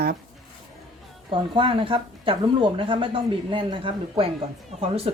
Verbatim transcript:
ครับก่อนคว้างนะครับจับหลวมๆนะครับไม่ต้องบีบแน่นนะครับหรือแกว่งก่อนเอาความรู้สึก